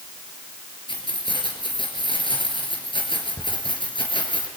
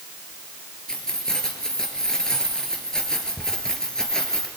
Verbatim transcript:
(no speech)